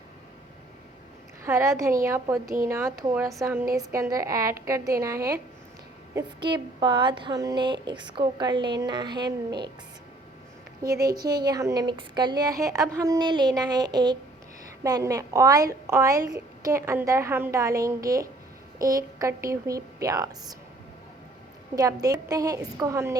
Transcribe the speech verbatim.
हरा धनिया, पुदीना थोड़ा सा हमने इसके अंदर ऐड कर देना है। इसके बाद हमने इसको कर लेना है मिक्स। ये देखिए ये हमने मिक्स कर लिया है। अब हमने लेना है एक पैन में ऑयल। ऑयल के अंदर हम डालेंगे एक कटी हुई प्याज। ये आप देखते हैं, इसको हमने